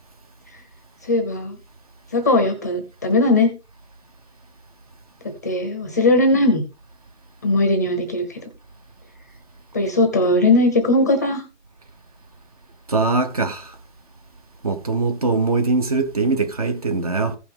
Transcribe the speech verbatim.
そういえば、坂はやっぱダメだね。だって忘れられないもん。思い出にはできるけど。やっぱり颯太は売れない脚本家だ。バカ。もともと思い出にするって意味で書いてんだよ。